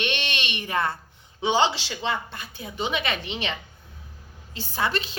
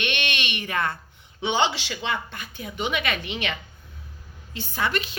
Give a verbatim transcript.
Logo chegou a Pata e a Dona Galinha. E sabe o que